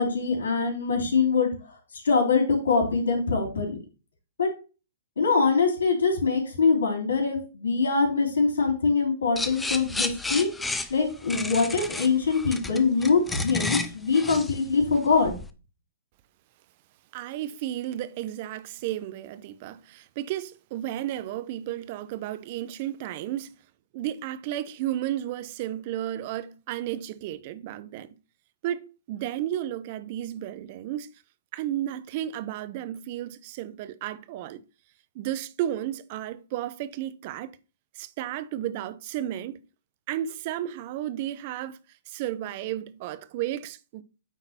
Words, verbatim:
and machine would struggle to copy them properly. But you know, honestly, it just makes me wonder if we are missing something important from history. Like, what if ancient people knew things we completely forgot? I feel the exact same way, Adipa. Because whenever people talk about ancient times, they act like humans were simpler or uneducated back then. But then you look at these buildings, and nothing about them feels simple at all. The stones are perfectly cut, stacked without cement, and somehow they have survived earthquakes,